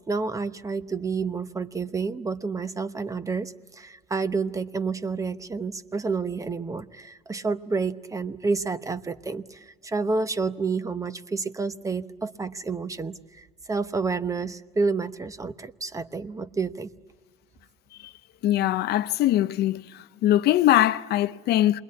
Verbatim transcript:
Now I try to be more forgiving, both to myself and others. I don't take emotional reactions personally anymore. A short break can reset everything. Travel showed me how much physical state affects emotions. Self awareness really matters on trips, I think. What do you think? Yeah, absolutely. Looking back, I think